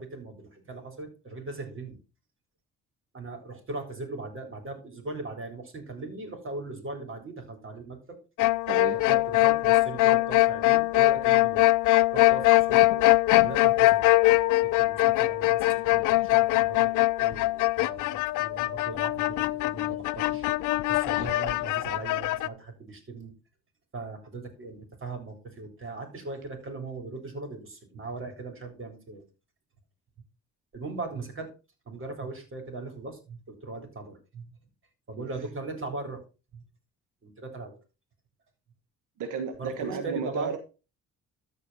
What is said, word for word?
بيت الموضوع الحكايه اللي حصلت، الراجل ده ذلني. انا رحت له اعتذر له بعدها بعدها الاسبوع اللي بعدها، يعني محسن كلمني، رحت اول الاسبوع اللي بعديه دخلت عليه المكتب، حد بيشتمني فحضرتك بتفهم موقفي وبتاع. قعدت شويه كده اتكلم، هو ما بيردش ولا بيبص، معاه ورقه كده مش عارف بيعمل فيها ايه. المهم بعد ما سكت قام جه رافع وشه فيا كده قال لي خلصت؟ قلت له عادي اطلع بره. فبقول له يا دكتور نطلع بره. قمت كده طلع بره. ده كان ده كان قبل المطار